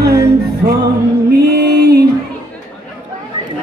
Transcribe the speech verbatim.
from me.